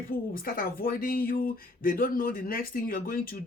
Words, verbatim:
People will start avoiding you. They don't know the next thing you're going to